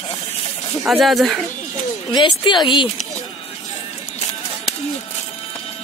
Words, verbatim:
आजा आजा बेइज्जती होगी।